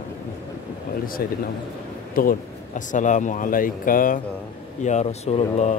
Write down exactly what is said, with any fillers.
Sayyidina Turun. Assalamu alayka ya Rasulullah.